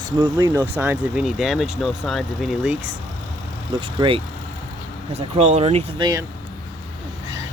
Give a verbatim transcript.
smoothly, no signs of any damage, no signs of any leaks. Looks great. As I crawl underneath the van,